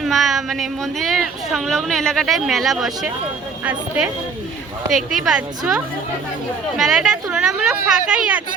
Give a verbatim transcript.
মানে মন্দিরের সংলগ্ন এলাকাটায় মেলা বসে আসতে, দেখতেই পাচ্ছ মেলাটা তুলনামূলক ফাঁকাই আছে।